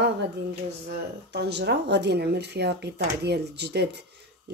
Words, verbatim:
غادي ندوز طنجره غادي نعمل فيها قطع ديال الجداد